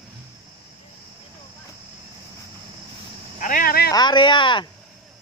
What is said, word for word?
Area, area. Area.